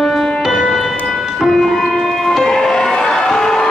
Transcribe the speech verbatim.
(no speech)